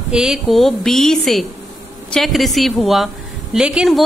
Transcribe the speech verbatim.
ए को बी से check receive हुआ, लेकिन वो